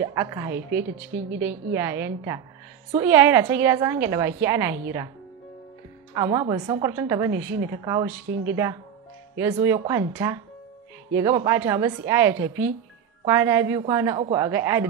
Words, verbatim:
aka haife ta cikin gidan iyayenta. Su iyaye na ta gida sun hange da baki ana hira, amma ban san kwartanta bane shine ta kawo cikin gida ya zo ya kwanta ya gama bata masu ya tafi kwana biyu kwana uku a ga ya da